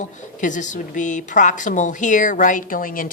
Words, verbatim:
because this would be proximal here, right, going into